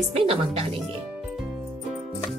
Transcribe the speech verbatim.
इसमें नमक डालेंगे।